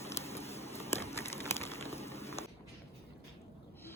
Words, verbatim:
(no speech)